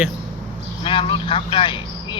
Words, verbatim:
แม่รถครับได้นี่